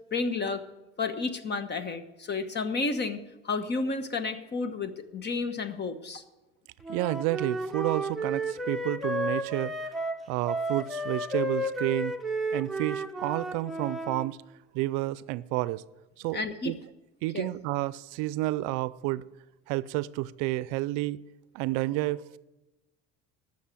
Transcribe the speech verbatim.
bring luck for each month ahead. So it's amazing how humans connect food with dreams and hopes. Yeah, exactly. Food also connects people to nature. Uh, fruits, vegetables, grain, and fish all come from farms, rivers, and forests. So, And eat, eat, yes. eating uh, seasonal uh, food helps us to stay healthy and enjoy